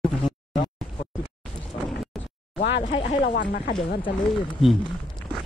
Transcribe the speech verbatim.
ว่าให้ให้ระวังนะคะเดี๋ยวมันจะลื่น